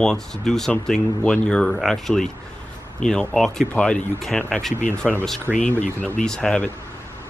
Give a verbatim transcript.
wants to do something when you're actually, you know, occupied, that you can't actually be in front of a screen, but you can at least have it